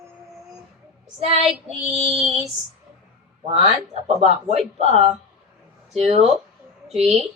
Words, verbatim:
Slide, please. One. Pa backward pa. Two. Three.